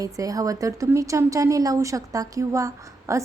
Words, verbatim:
हवं तर तुम्ही चमच्याने लावू शकता किंवा